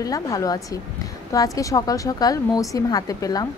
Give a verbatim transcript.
আলহামদুলিল্লাহ ভালো আছি। তো আজকে সকাল সকাল মৌসিম হাতে পেলাম।